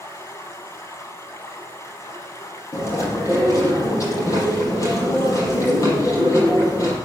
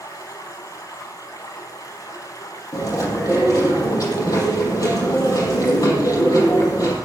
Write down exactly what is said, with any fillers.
(no speech)